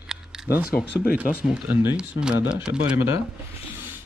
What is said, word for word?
Den ska också bytas mot en ny som är med där, så jag börjar med det.